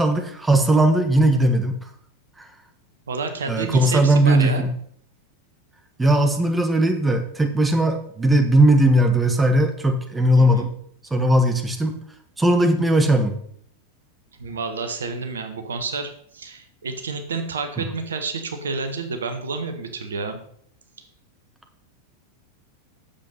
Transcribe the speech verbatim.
Hastalandık. Hastalandı. Yine gidemedim. Valla Ee, kendi gitse hepsi Konserden bir var önceki ya. gün. Ya aslında biraz öyleydi de tek başıma bir de bilmediğim yerde vesaire çok emin olamadım. Sonra vazgeçmiştim. Sonunda gitmeyi başardım. Vallahi sevindim yani bu konser. Etkinliklerini takip etmek her şey çok eğlenceli de ben bulamıyorum bir türlü ya.